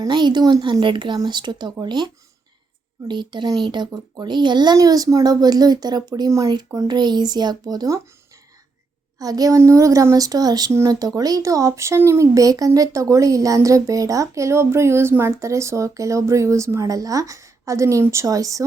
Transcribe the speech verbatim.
ಇದು ಒಂದು hundred gram ಅಷ್ಟು ತೊಗೊಳ್ಳಿ. ನೋಡಿ ಈ ಥರ ನೀಟಾಗಿ ಹುರ್ಕೊಳ್ಳಿ. ಎಲ್ಲನೂ ಯೂಸ್ ಮಾಡೋ ಬದಲು ಈ ಥರ ಪುಡಿ ಮಾಡಿಟ್ಕೊಂಡ್ರೆ ಈಸಿ ಆಗ್ಬೋದು. ಹಾಗೆ ಒಂದು ನೂರು ಗ್ರಾಮಷ್ಟು ಅರಿಶಿನ ತೊಗೊಳ್ಳಿ. ಇದು ಆಪ್ಷನ್, ನಿಮಗೆ ಬೇಕಂದರೆ ತೊಗೊಳ್ಳಿ, ಇಲ್ಲಾಂದರೆ ಬೇಡ. ಕೆಲವೊಬ್ಬರು ಯೂಸ್ ಮಾಡ್ತಾರೆ, ಸೊ ಕೆಲವೊಬ್ಬರು ಯೂಸ್ ಮಾಡಲ್ಲ, ಅದು ನಿಮ್ಮ ಚಾಯ್ಸು.